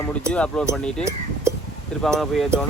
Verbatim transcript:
முடிச்சு அப்லோட் பண்ணிவிட்டு திருப்பி அவனை போய் ஏற்றணும்.